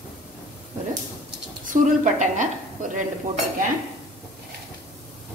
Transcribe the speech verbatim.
ஒரு சுருள் பட்டைங்க ஒரு ரெண்டு போட்டிருக்கேன்.